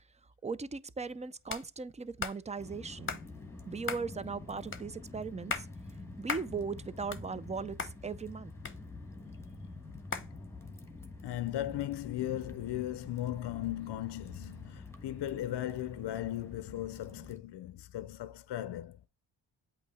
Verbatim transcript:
O T T experiments constantly with monetization. Viewers are now part of these experiments. We vote with our wal- wallets every month. And that makes viewers, viewers more con- conscious. People evaluate value before subscribing. sub- subscribing.